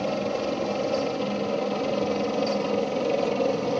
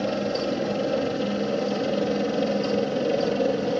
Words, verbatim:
(no speech)